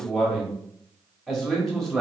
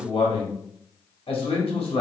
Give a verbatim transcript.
suavemente. As students whose